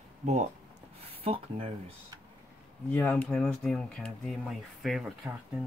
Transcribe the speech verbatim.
But fuck knows. Yeah, I'm playing as Leon Kennedy, my favourite captain.